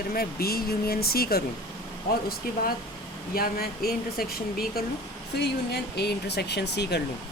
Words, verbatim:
अगर मैं B union C करूँ और उसके बाद या मैं ए इंटरसेक्शन बी कर लूँ फिर यूनियन ए इंटरसेक्शन सी कर लूँ,